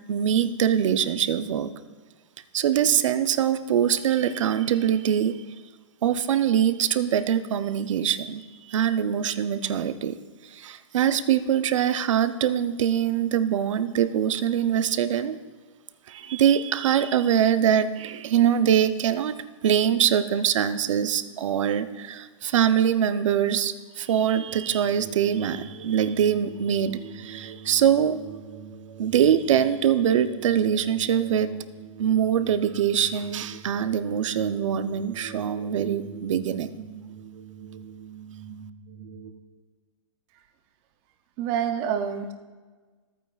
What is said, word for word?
make the relationship work. So, this sense of personal accountability often leads to better communication and emotional maturity. As people try hard to maintain the bond they personally invested in, they are aware that you know they cannot blame circumstances or family members for the choice they ma- like they made. So they tend to build the relationship with more dedication and emotional involvement from very beginning. Well, um,